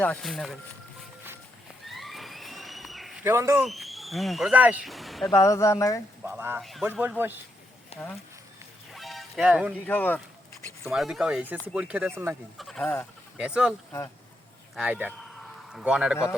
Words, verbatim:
আসিন না ভাই কে বন্ধু হুম কোথায় যাস এই বাজার যান না ভাই বাবা বস বস বস হ্যাঁ কে কি খবর তোমার দুই কাও এইচএসসি পরীক্ষা দেছ নাকি হ্যাঁ দেছল হ্যাঁ আই দেখ গণের কত